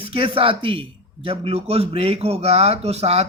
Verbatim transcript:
इसके साथ ही जब ग्लूकोज ब्रेक होगा तो साथ